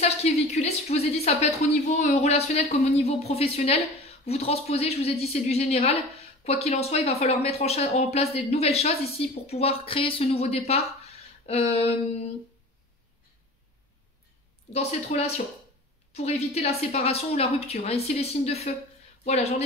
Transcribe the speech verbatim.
message qui est véhiculé, je vous ai dit, ça peut être au niveau euh, relationnel comme au niveau professionnel. Vous transposez, je vous ai dit, c'est du général. Quoi qu'il en soit, il va falloir mettre en, en place des nouvelles choses ici pour pouvoir créer ce nouveau départ euh, dans cette relation. Pour éviter la séparation ou la rupture. Hein. Ici, les signes de feu. Voilà, j'en ai